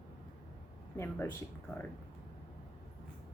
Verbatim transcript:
membership card.